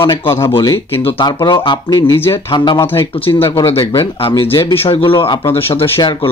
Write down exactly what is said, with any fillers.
অনেক কথা বলি, কিন্তু তারপরেও আপনি নিজে ঠান্ডা মাথায় একটু চিন্তা করে দেখবেন আমি যে বিষয়গুলো আপনাদের সাথে শেয়ার করলাম